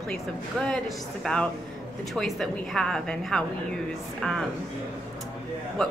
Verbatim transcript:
place of good. It's just about the choice that we have and how we use um, what